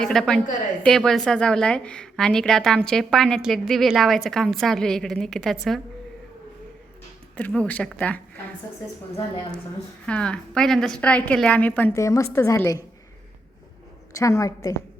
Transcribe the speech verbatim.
इकडे पण टेबल सजावलाय आणि इकडे आता आमचे पाण्यातले दिवे लावायचं काम चालू आहे इकडे निकिताचं. तर बघू शकता काम सक्सेसफुल झालंय आमचं. हां पहिल्यांदाच ट्राय केले आम्ही पण ते मस्त झाले, छान वाटते.